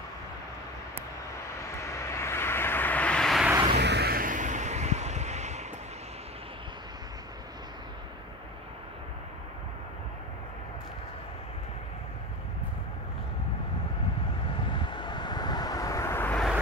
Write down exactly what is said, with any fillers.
(no speech)